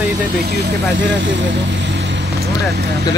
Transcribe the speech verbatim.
इसे बेची उसके पैसे रहते हुए तो रहते हैं।